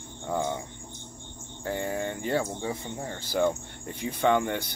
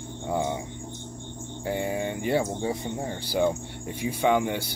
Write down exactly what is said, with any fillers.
Uh, and yeah, we'll go from there. So if you found this